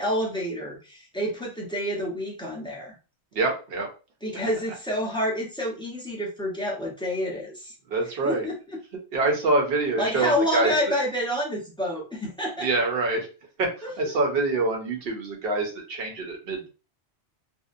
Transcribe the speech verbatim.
elevator, they put the day of the week on there Yep, yep. because it's so hard. It's so easy to forget what day it is. That's right. Yeah, I saw a video Like, showing how the long guys have that I been on this boat? yeah, right. I saw a video on YouTube of the guys that change it at mid